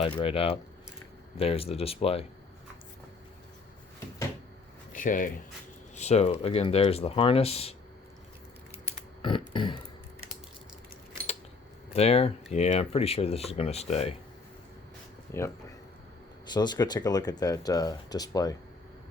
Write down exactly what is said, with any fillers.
slide right out. There's the display. Okay, so again, there's the harness. There, yeah, I'm pretty sure this is going to stay. Yep. So let's go take a look at that uh, display.